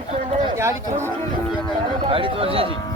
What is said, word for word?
गाड़ी चोर गाड़ी चोर जी